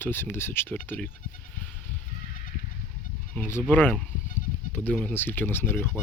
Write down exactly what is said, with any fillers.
Це сімдесят четвертий рік. Ну, забираємо. Подивимось, наскільки у нас нервів хватить.